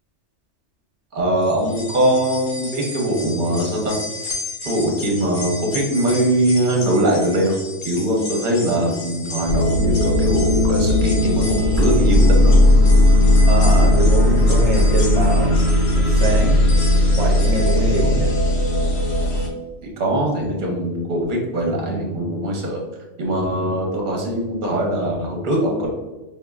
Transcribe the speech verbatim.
Ờ, ông có biết cái vụ mà sao ta, cái vụ chim mà Covid mới nổi lại ở đây không? Kiểu ông có thấy là ngoài Hà Nội cũng như có cái vụ có sự kiện nhưng mà một lứa chim tỉnh rồi. Ờ, tôi cũng có nghe trên báo sáng, ngoài chỉ nghe cũng mới hiểu nha. Thì có thì nói chung Covid quay lại thì cũng cũng hơi sợ, nhưng mà tôi hỏi xin tôi hỏi là hồi trước ông có